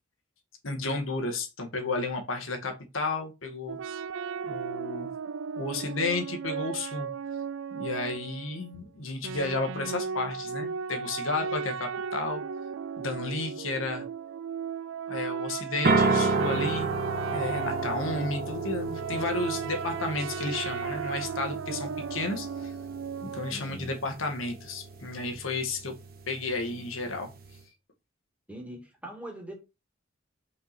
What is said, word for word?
de Honduras. Então pegou ali uma parte da capital, pegou o, o ocidente e pegou o sul. E aí a gente viajava por essas partes, né? Tegucigalpa, que é a capital, Danlí, que era é, o ocidente, o sul ali, é, Nacaome, tudo que, tem vários departamentos que eles chamam, né? Não é estado porque são pequenos, então eles chamam de departamentos. E aí foi isso que eu peguei aí em geral. Entendi. A moeda de